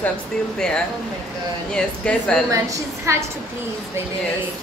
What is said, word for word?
I'm still there. Oh my god. Yes, guys. This woman, she's hard to please, by the way. Yes.